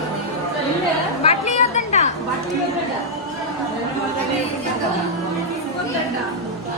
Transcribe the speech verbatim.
బట్టలు వద్దంట బట్టలు